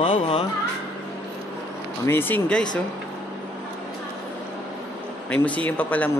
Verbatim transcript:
Wow, ha? Amazing, guys, oh. May musikan pa pala mo.